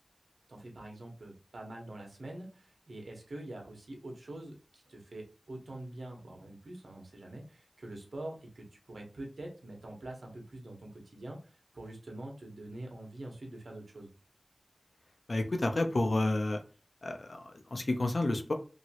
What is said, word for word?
T'en fais par exemple pas mal dans la semaine? Et est-ce qu'il y a aussi autre chose qui te fait autant de bien, voire même plus, hein, on ne sait jamais, que le sport et que tu pourrais peut-être mettre en place un peu plus dans ton quotidien pour justement te donner envie ensuite de faire d'autres choses? Bah, écoute, après pour, heu heu, en ce qui concerne le sport